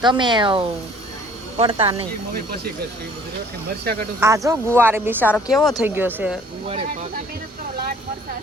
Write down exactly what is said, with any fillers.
તમે પડતા નહીં. આ જો ગુવારે બિચારો કેવો થઈ ગયો છે.